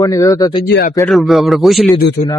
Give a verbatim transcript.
petrol આપણે પૂછી લીધું હતું ને